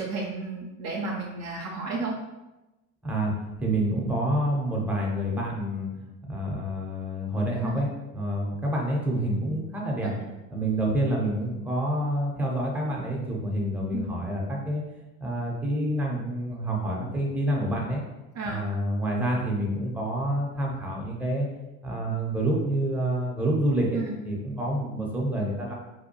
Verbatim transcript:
chụp hình để mà mình, à, học hỏi không? À, thì mình cũng có một vài người bạn, ờ, hồi đại học ấy, ờ, các bạn ấy chụp hình cũng khá là đẹp. Ờ, mình đầu tiên là mình cũng có theo dõi các bạn ấy chụp hình rồi mình Ừm. hỏi là các cái, a, kỹ năng học hỏi các cái kỹ năng của bạn ấy. À. À, ngoài ra thì mình cũng có tham khảo những cái, ờ, group như, ơ, group du lịch ấy, Ừm. thì cũng có một số người người ta đăng